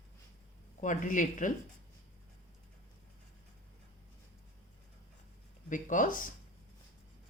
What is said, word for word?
quadrilateral because